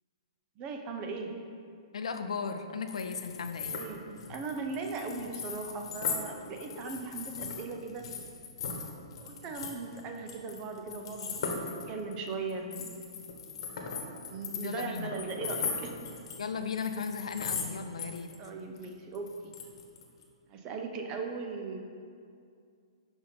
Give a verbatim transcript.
ازيك عاملة ايه؟ ايه الاخبار؟ انا كويسه، انت عامله ايه؟ ايه انا ملانة قوي بصراحة، فلقيت عندي حبة اسئلة كده، فقلت هنقعد نسألها كده لبعض كده ونقعد نتكلم شوية، ن- يلا نضيع الملل ده، بينا. ايه رأيك؟ يلا بينا، انا كمان زهقانه قوي، يلا يا ريت. طيب ماشي اوكي. هسألك الأول.